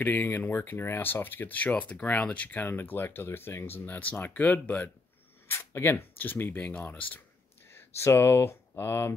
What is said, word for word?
and working your ass off to get the show off the ground that you kind of neglect other things, and that's not good. But again, just me being honest. So um,